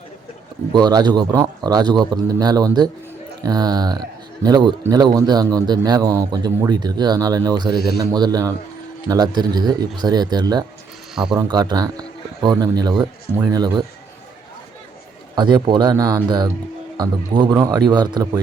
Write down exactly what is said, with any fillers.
கோ ராஜகோபுரம். ராஜகோபுரத்துலேருந்து மேலே வந்து நிலவு நிலவு வந்து அங்கே வந்து மேகம் கொஞ்சம் மூடிகிட்டு இருக்குது. அதனால் நிலவு சரியாக தெரியல. முதல்ல நல்லா தெரிஞ்சுது, இப்போ சரியாக தெரியல. அப்புறம் காட்டுறேன் பௌர்ணமி நிலவு, முழு நிலவு. அதே போல் நான் அந்த அந்த கோபுரம் அடிவாரத்தில் போய்